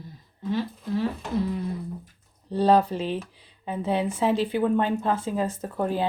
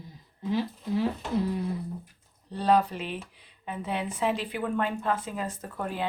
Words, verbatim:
Mm, mm, mm. Lovely. And then Sandy, if you wouldn't mind passing us the coriander.